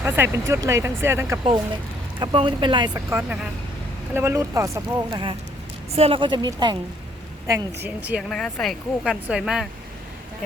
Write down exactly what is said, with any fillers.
เขาใส่เป็นชุดเลยทั้งเสื้อทั้งกระโปรงเลยกระโปรงจะเป็นลายสก๊อตนะคะเขาเรียกว่ารูดต่อสะโพกนะคะเสื้อเราก็จะมีแต่งแต่งเฉียงๆนะคะใส่คู่กันสวยมาก